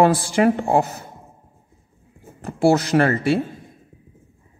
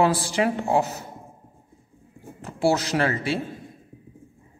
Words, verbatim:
constant of proportionality